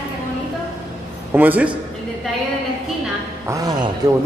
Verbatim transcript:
Qué bonito. ¿Cómo decís? El detalle de la esquina. Ah, qué bonito.